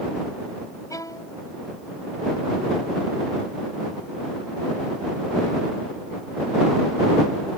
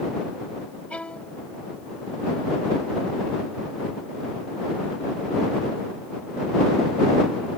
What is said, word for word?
(no speech)